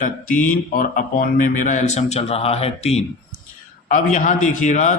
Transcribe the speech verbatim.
तीन और अपॉन में मेरा एलसीएम चल रहा है तीन। अब यहाँ देखिएगा